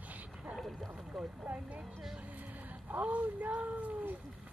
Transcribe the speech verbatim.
Oh no!